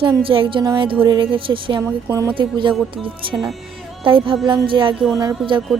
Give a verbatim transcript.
দেখলাম যে একজন আমায় ধরে রেখেছে, সে আমাকে কোনো মতেই পূজা করতে দিচ্ছে না। তাই ভাবলাম যে আগে ওনার পূজা করি।